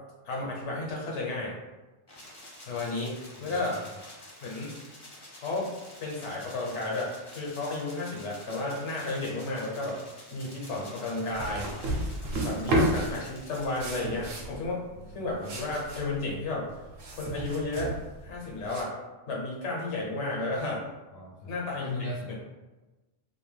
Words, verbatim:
ทำอธิบายให้ท่านเข้าใจง่ายในวันนี้เมื่อเหมือนเขาเป็นสายออกกำลังกายแบบคือเขาอายุห้าสิบแล้วแต่ว่าหน้าเขาเด็กมากๆแล้วก็มีที่สอนออกกำลังกายแบบมีการหาชีวิตประจำวันอะไรเงี้ยผมคิดว่าซึ่งแบบเหมือนว่าเป็นเด็กที่แบบคนอายุเยอะห้าสิบแล้วอ่ะแบบมีกล้ามที่ใหญ่มากแล้วก็หน้าตาอายุเด็ก